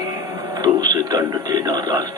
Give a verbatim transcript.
तो उसे दंड देना रास्ते